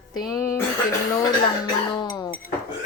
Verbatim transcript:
Ting tinulang manok.